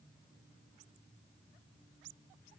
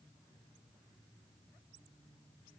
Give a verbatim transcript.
(no speech)